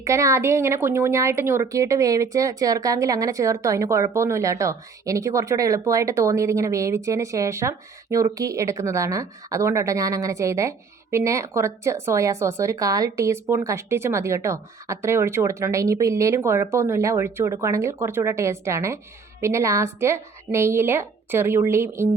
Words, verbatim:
Chicken ആദ്യം ഇങ്ങനെ കുഞ്ഞു കുഞ്ഞായിട്ട് ഞുറുക്കിയിട്ട് വേവിച്ച് ചേർക്കാമെങ്കിൽ അങ്ങനെ ചേർത്തോ, അതിന് കുഴപ്പമൊന്നുമില്ല കേട്ടോ. എനിക്ക് കുറച്ചുകൂടെ എളുപ്പമായിട്ട് തോന്നിയത് ഇങ്ങനെ വേവിച്ചതിന് ശേഷം ഞുറുക്കി എടുക്കുന്നതാണ്. അതുകൊണ്ട് കേട്ടോ ഞാൻ അങ്ങനെ ചെയ്തേ. പിന്നെ കുറച്ച് സോയാ സോസ് ഒരു കാൽ ടീസ്പൂൺ കഷ്ടിച്ച് മതി കേട്ടോ, അത്രയും ഒഴിച്ചു കൊടുത്തിട്ടുണ്ട്. ഇനിയിപ്പോൾ ഇല്ലേലും കുഴപ്പമൊന്നുമില്ല, ഒഴിച്ചു കൊടുക്കുകയാണെങ്കിൽ കുറച്ചുകൂടെ ടേസ്റ്റാണ്. പിന്നെ ലാസ്റ്റ് നെയ്യിൽ ചെറിയുള്ളിയും